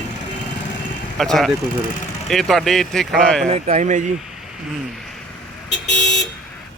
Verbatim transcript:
ਅੱਛਾ ਦੇਖੋ ਸਰ, ਇਹ ਤੁਹਾਡੇ ਇੱਥੇ ਖੜਾ ਹੈ, ਆਪਣੇ ਟਾਈਮ ਹੈ ਜੀ।